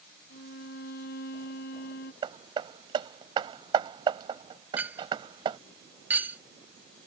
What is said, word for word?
(no speech)